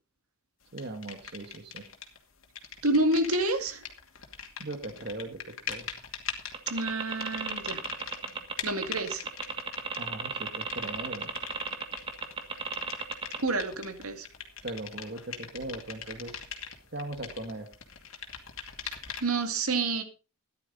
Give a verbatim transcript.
Sí, amor, sí, sí, sí. ¿Tú no me crees? Yo te creo, yo te creo. Ah, ya. ¿No me crees? Ajá, sí te creo. Jura lo que me crees. Te lo juro que te creo. Entonces, ¿qué vamos a comer? No sé.